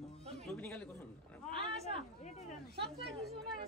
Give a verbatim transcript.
टोपी निकाले कसो हुन्छ?